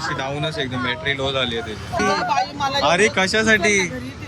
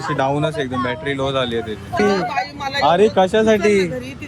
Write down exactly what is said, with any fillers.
डाऊनच एकदम battery low झाली आहे त्याची. अरे कशासाठी